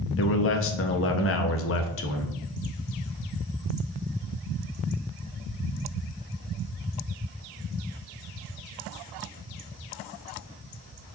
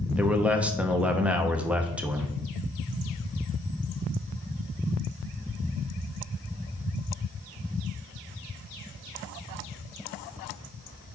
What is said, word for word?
There were less than eleven hours left to him.